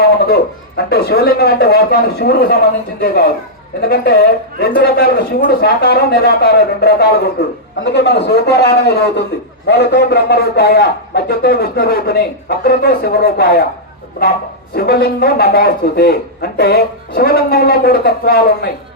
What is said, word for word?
ఉండదు. అంటే శివలింగం అంటే వాస్తవానికి శివుడికి సంబంధించిందే కాదు. ఎందుకంటే రెండు రకాలుగా శివుడు సాకారం నిరాకారం రెండు రకాలుగా ఉంటాడు. అందుకే మన శివపురాణమే చదువుతుంది, మూలతో బ్రహ్మరూపాయ, మధ్యతో విష్ణు రూపిణి, అగ్రతో శివరూపాయ. శివలింగం నమోస్తుతే అంటే శివలింగంలో మూడు తత్వాలు ఉన్నాయి.